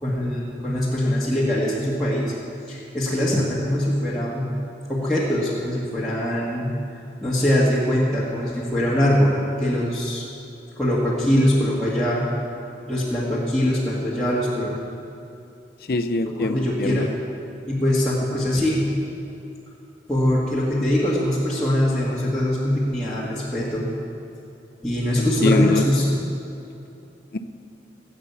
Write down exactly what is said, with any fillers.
con, con las personas ilegales en su país es que las tratan como si fueran objetos, como si fueran, no sé, haz de cuenta, como si fuera un árbol, que los coloco aquí, los coloco allá, los planto aquí, los planto allá, los coloco Sí, sí, donde entiendo, yo quiera. entiendo. Y pues tampoco es así, porque lo que te digo, somos personas, debemos ser tratados con dignidad, respeto, y no es justo Sí, para mí, no es justo.